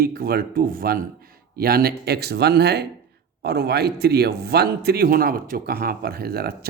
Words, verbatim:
Equal to one, यानी x one है और वाई थ्री है। वन थ्री होना बच्चों कहाँ पर है, ज़रा